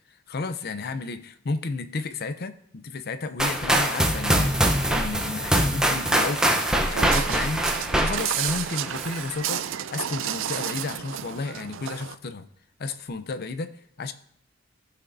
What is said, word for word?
خلاص يعني هاعمل إيه؟ ممكن نتفق ساعتها نتفق ساعتها وهي كمان حاسة إن وخلاص أنا ممكن بكل بساطة أسكن في منطقة بعيدة عشان والله يعني كل ده عشان خاطرها، أسكن في منطقة بعيدة عشان